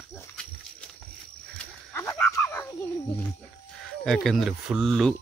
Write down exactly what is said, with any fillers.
ಯಾಕೆಂದರೆ ಫುಲ್ಲು